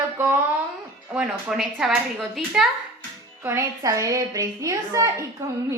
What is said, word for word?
Con, bueno, con esta barrigotita, con esta bebé preciosa y con mi